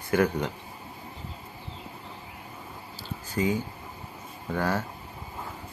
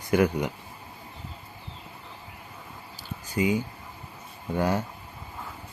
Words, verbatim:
சிறகுகள் C ர